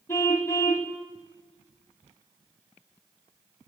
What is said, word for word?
(no speech)